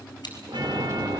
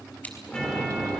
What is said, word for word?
(no speech)